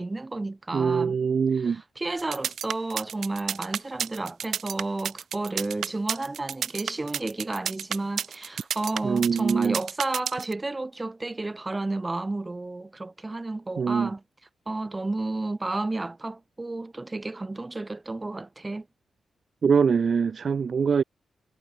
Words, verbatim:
있는 거니까 음. 피해자로서 정말 많은 사람들 앞에서 그거를 증언한다는 게 쉬운 얘기가 아니지만 어 정말 음. 역사가 제대로 기억되기를 바라는 마음으로 그렇게 하는 음. 거가 어 너무 마음이 아팠고 또 되게 감동적이었던 것 같아. 그러네. 참 뭔가